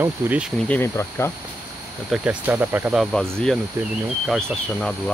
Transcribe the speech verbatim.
É um turístico, ninguém vem pra cá. Tanto é que a estrada pra cá estava vazia, não teve nenhum carro estacionado lá.